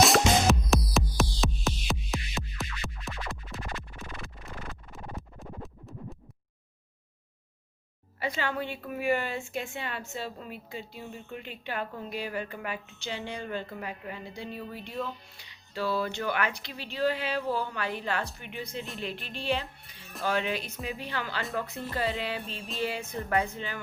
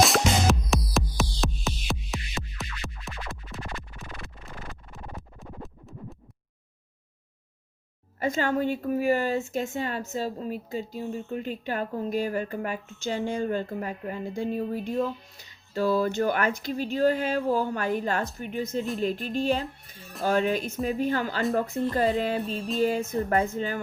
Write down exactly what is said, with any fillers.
अस्सलाम वालेकुम व्यूअर्स, कैसे हैं आप सब। उम्मीद करती हूँ बिल्कुल ठीक ठाक होंगे। Welcome back to channel, welcome back to another new video. तो जो आज की वीडियो है वो हमारी लास्ट वीडियो से रिलेटेड ही है और इसमें भी हम अनबॉक्सिंग कर रहे हैं बी बी ए बाय सुलेमान